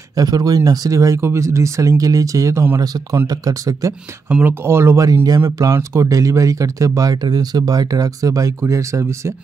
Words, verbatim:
या फिर कोई नर्सरी भाई को भी रीसेलिंग के लिए चाहिए तो हमारे साथ कांटेक्ट कर सकते हैं। हम लोग ऑल ओवर इंडिया में प्लांट्स को डिलीवरी करते हैं, बाय ट्रेन से, बाय ट्रक से, बाय कुरियर सर्विस से।